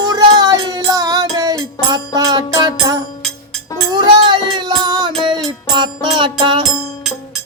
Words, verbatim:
উড়াইলা নেই পাতা কাটা, উড়াইলা নেই পাতা কাটা।